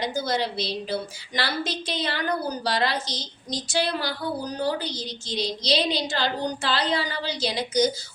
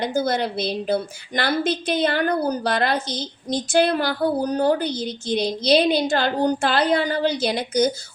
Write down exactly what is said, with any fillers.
கடந்து வர வேண்டும். நம்பிக்கையான உன் வராகி நிச்சயமாக உன்னோடு இருக்கிறேன். ஏனென்றால் உன் தாயானவள் எனக்கு